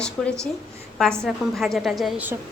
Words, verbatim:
করেছি পাঁচ রকম ভাজা টাজা এসব